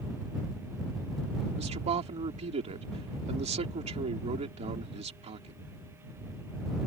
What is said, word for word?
Mister Boffin repeated it, and the secretary wrote it down in his pocket.